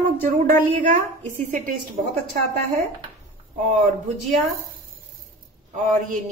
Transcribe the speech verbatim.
नमक जरूर डालिएगा, इसी से टेस्ट बहुत अच्छा आता है। और भुजिया और ये